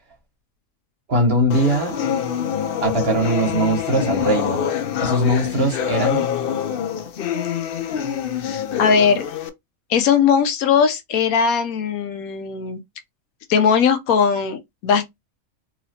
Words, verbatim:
Cuando un día atacaron unos monstruos al reino. Esos monstruos eran... A ver, esos monstruos eran demonios con bastante